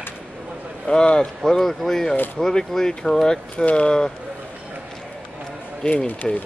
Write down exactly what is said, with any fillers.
Uh, it's politically, uh, politically correct uh, gaming table.